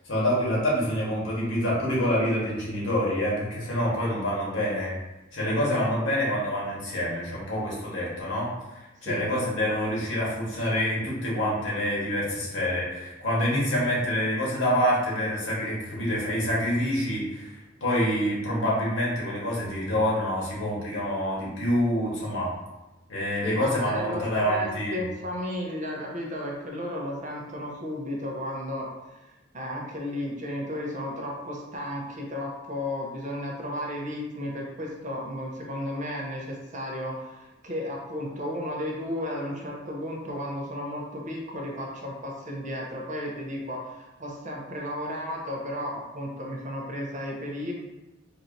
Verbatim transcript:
Sono d'ac- in realtà bisogna compatibilizzare pure con la vita dei genitori, eh, perché sennò poi non vanno bene. Cioè le cose vanno bene quando vanno insieme, c'è un po' questo detto, no? Cioè le Sì, cose devono riuscire a funzionare in tutte quante le diverse sfere. Quando inizi a mettere le cose da parte per sacri- capite, fai i sacrifici, poi probabilmente quelle cose ti ritornano, si complicano di più, insomma, eh, le sì, ma cose c'è vanno lo portate stress avanti. in famiglia, capito? Perché loro lo sentono subito quando eh, anche lì i genitori sono troppo stanchi, troppo... bisogna trovare i ritmi, per questo mh, secondo me è necessario che appunto uno dei due ad un certo punto, quando sono molto piccoli, faccia un passo indietro. Poi io ti dico, ho sempre lavorato, però appunto mi sono presa i periodi